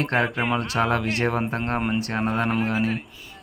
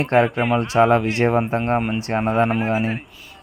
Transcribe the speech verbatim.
ఈ కార్యక్రమాలు చాలా విజయవంతంగా మంచి అన్నదానం కానీ